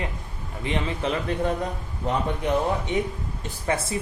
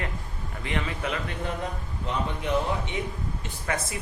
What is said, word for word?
अभी हमें कलर दिख रहा था, वहाँ पर क्या होगा, एक स्पेसिफिक